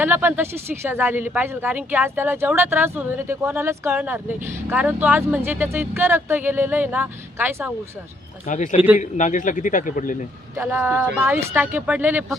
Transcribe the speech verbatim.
त्याला पण तशीच शिक्षा झालेली पाहिजे, कारण की आज त्याला जेवढा त्रास होतो ना ते कोणालाच कळणार नाही, कारण तो आज म्हणजे त्याचं इतकं रक्त गेलेलं आहे ना, काय सांगू सर. नागेशला किती नागेशला किती टाके पडलेले? त्याला बावीस टाके पडलेले.